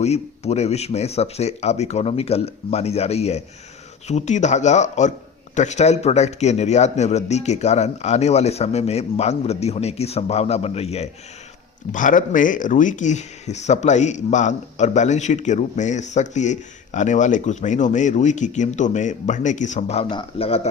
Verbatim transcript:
हुई पूरे विश्व में सबसे अब इकोनॉमिकल मानी जा रही है। सूती धागा और टेक्सटाइल प्रोडक्ट के निर्यात में वृद्धि के कारण आने वाले समय में मांग वृद्धि होने की संभावना बन रही है। भारत में रुई की सप्लाई, मांग और बैलेंस शीट के रूप में सख्ती आने वाले कुछ महीनों में रुई की कीमतों में बढ़ने की संभावना लगातार